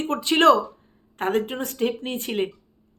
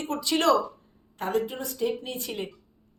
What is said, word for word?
করছিল তাদের জন্য স্টেপ নিয়েছিলে।